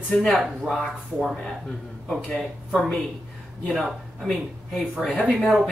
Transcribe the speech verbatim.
It's in that rock format, mm-hmm. okay, for me. You know, I mean, hey, for a heavy metal